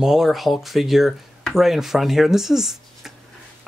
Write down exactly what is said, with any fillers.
smaller Hulk figure right in front here. And this is,